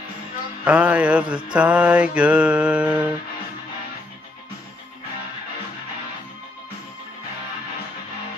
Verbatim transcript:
Eye of the tiger.